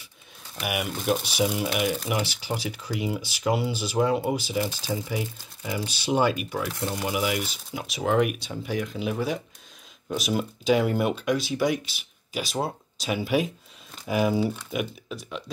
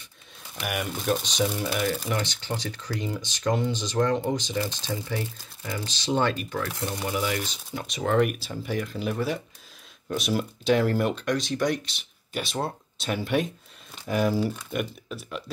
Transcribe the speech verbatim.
Um, we've got some uh, nice clotted cream scones as well, also down to ten p. Um, slightly broken on one of those, not to worry, ten p, I can live with it. We've got some Dairy Milk Oaty Bakes, guess what, ten p. Um, uh, uh,